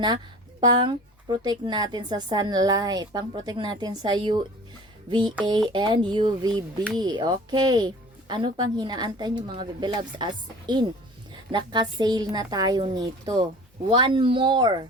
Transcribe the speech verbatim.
na pang protect natin sa sunlight, pang protect natin sa U V A and U V B. Okay, ano pang hinaantay nyo mga baby loves? As in, naka-sale na tayo nito. One more